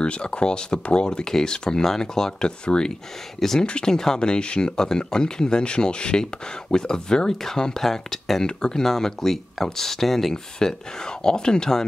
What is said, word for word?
across the broad of the case from nine o'clock to three is an interesting combination of an unconventional shape with a very compact and ergonomically outstanding fit. Oftentimes